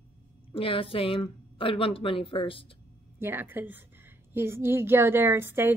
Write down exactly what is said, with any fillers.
Yeah, same. I'd want the money first. Yeah, because you, you go there and stay